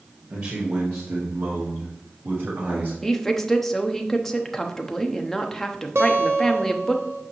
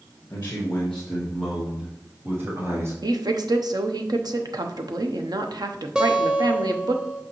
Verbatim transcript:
And she winced and moaned, with her eyes. He fixed it so he could sit comfortably and not have to frighten the family of book